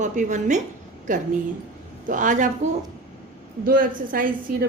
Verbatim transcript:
Copy one में करनी है। तो आज आपको दो एक्सरसाइज सी